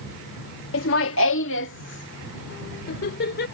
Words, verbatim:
It's my anus.